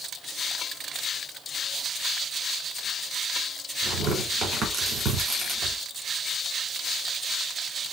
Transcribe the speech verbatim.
(no speech)